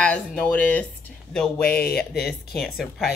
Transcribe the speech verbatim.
guys noticed the way this Cancer